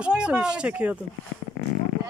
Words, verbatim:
Söğüş çekiyordun.